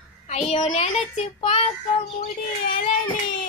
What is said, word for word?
ஐயோ நினைச்சு பார்க்க முடியல நீ